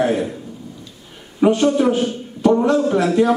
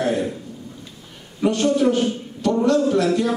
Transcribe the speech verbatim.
Nosotros, por un lado, planteamos